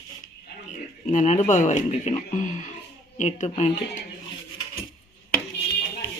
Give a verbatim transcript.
இந்த நடுபாக வரையும் பிடிக்கணும். எட்டு பாயிண்ட் எட்டு